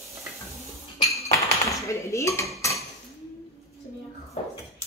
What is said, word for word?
مش على القليل.